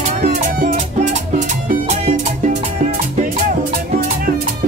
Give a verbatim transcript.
(no speech)